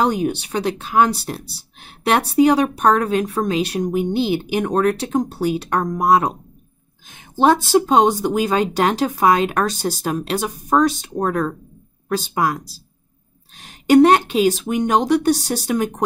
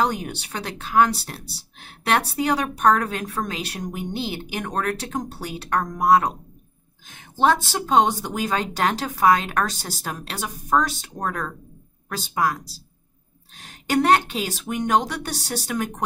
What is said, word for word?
values for the constants. That's the other part of information we need in order to complete our model. Let's suppose that we've identified our system as a first order response. In that case, we know that the system equation